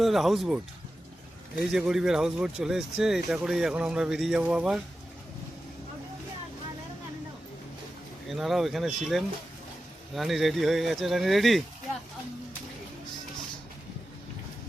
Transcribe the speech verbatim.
House boat, এই যে গরিবের হাউস বোট চলে এসছে, এটা করেই এখন আমরা বেরিয়ে যাবো আবার। এনারাও এখানে ছিলেন। রানী রেডি হয়ে গেছে। রানী রেডি?